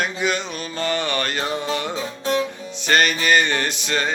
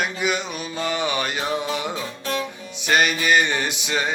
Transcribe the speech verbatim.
kılmaya seni sev